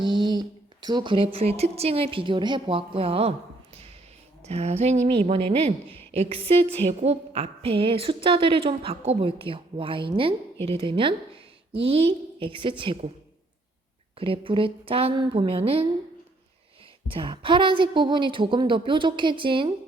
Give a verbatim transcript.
이 두 그래프의 특징을 비교를 해보았고요. 자, 선생님이 이번에는 x제곱 앞에 숫자들을 좀 바꿔볼게요. y는 예를 들면 이 엑스제곱. 그래프를 짠 보면은 자, 파란색 부분이 조금 더 뾰족해진